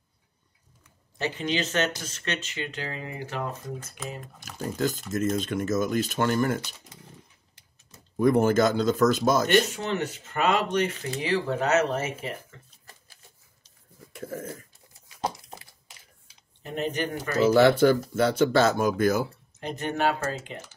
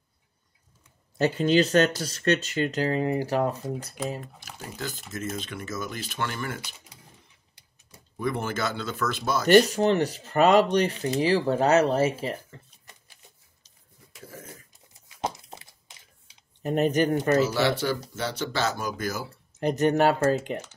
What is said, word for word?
I can use that to scritch you during a Dolphins game. I think this video is going to go at least twenty minutes. We've only gotten to the first box. This one is probably for you, but I like it. Okay. And I didn't break it. Well, that's it. a that's a Batmobile. I did not break it.